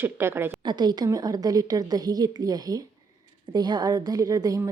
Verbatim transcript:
शिट्ट्या काढायच्या. आता इथं मी अर्धा लिटर दही घेतली आहे. आता ह्या अर्धा लिटर दहीमध्ये